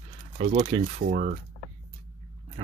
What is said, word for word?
I was looking for